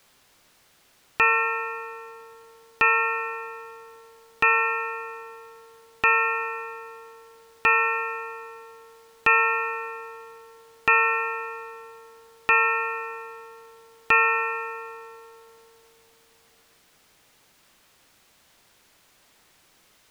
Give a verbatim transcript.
(no speech)